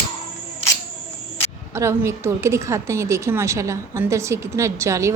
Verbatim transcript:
और अब हम एक तोड़ के दिखाते हैं। देखें माशाल्लाह अंदर से कितना जाली